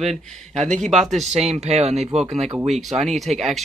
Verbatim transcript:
I think he bought this same pail and they've broken like a week, so I need to take extra.